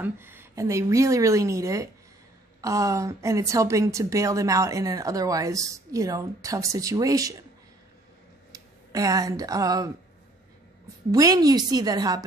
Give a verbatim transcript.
and they really, really need it. Um, and it's helping to bail them out in an otherwise, you know, tough situation. And um, when you see that happen,